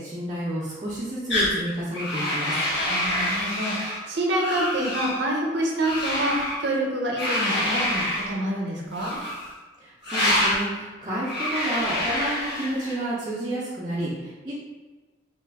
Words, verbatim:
信頼を少しずつ積み重ねていきます。信頼関係が回復した後は、協力が以前にならないこともあるんですか？そうですね。回復後はお互いの気持ちが通じやすくなり、